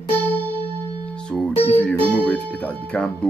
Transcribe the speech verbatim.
So if you remove it, it has become